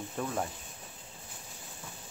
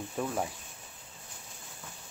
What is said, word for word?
Tú lại